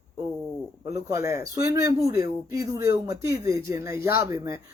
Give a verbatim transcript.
ဟိုဘယ်လိုခေါ်လဲဆွေးနွေးမှုတွေကိုပြည်သူတွေကိုမတိသေးခြင်းလဲရပါမယ်